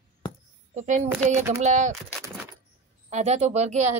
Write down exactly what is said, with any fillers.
तो फ्रेंड मुझे ये गमला आधा तो भर गया है,